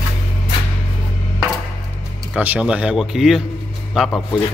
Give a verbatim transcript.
Encaixando a régua aqui, tá? Para poder